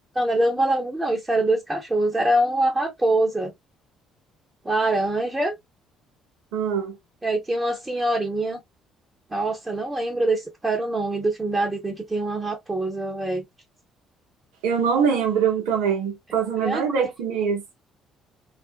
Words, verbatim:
Não, não era um vagalume, não. Isso eram dois cachorros. Era uma raposa laranja. Hum. E aí tinha uma senhorinha. Nossa, eu não lembro desse, qual era o nome do filme da Disney que tinha uma raposa, velho. Eu não lembro também. Faço a menor ideia que filme é esse.